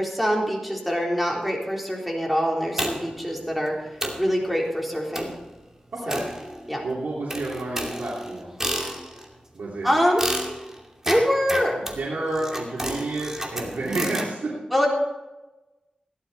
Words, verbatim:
There's some beaches that are not great for surfing at all, and there's some beaches that are really great for surfing. Okay. So, yeah. Well, what was your learning platform? Was it um, they were beginner, intermediate, advanced? Well,